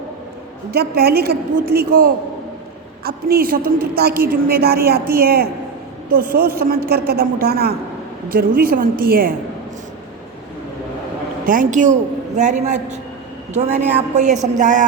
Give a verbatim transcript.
जब पहली कठपुतली को अपनी स्वतंत्रता की जिम्मेदारी आती है तो सोच समझकर कदम उठाना ज़रूरी समझती है। थैंक यू वेरी मच जो मैंने आपको ये समझाया।